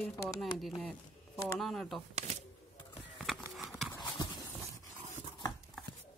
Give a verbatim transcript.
Four ninety nine ഫോണാണ് കേട്ടോ.